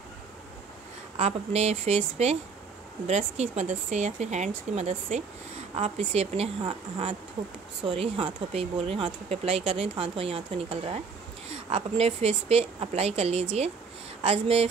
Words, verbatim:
आप अपने फेस पे ब्रश की मदद से या फिर हैंड्स की मदद से आप इसे अपने हा, हाथों सॉरी हाथों पे ही बोल रही हूँ हाथों पे अप्लाई कर रही हूँ, हाथों हाथों निकल रहा है। आप अपने फेस पे अप्लाई कर लीजिए। आज मैं